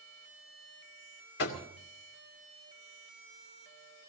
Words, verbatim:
(no speech)